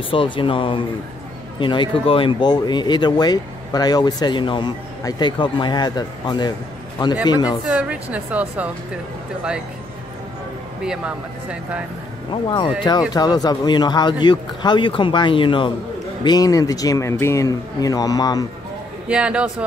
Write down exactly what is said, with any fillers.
Results, you know, you know, it could go in both, either way. But I always said, you know, I take off my hat on the on the yeah, females. Yeah, but it's a richness also to to like be a mom at the same time. Oh wow! Yeah, tell tell us, you know, how you how you combine, you know, being in the gym and being, you know, a mom. Yeah, and also